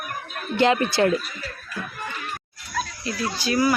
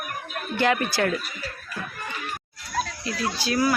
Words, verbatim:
Gap ఇచ్చాడు. ఇది gym